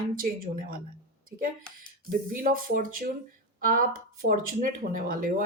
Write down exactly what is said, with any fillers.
Time change होने वाला है, ठीक है। विद व्हील ऑफ फॉर्च्यून आप फॉर्चुनेट होने वाले हो।